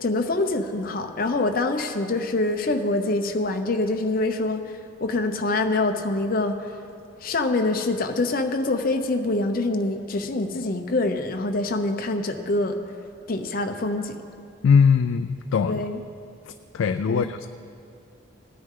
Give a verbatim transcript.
整个风景很好。然后我当时就是说服我自己去玩这个，就是因为说我可能从来没有从一个上面的视角，就虽然跟坐飞机不一样，就是你只是你自己一个人，然后在上面看整个底下的风景。嗯，懂了，对，可以。如果有